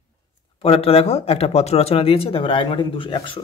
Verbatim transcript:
পরেরটা দেখো, একটা পত্র রচনা দিয়েছে, দেখো রাইট মার্কিং দুশো একশো